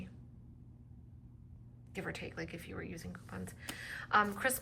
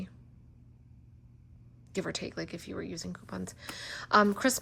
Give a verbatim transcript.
give or take, like if you were using coupons. Um, Christmas